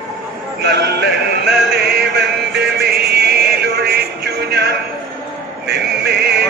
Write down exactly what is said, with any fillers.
നല്ലെണ്ണ ദേവന്റെ നെയ്യിലൊഴിച്ചു ഞാൻ നിന്നെ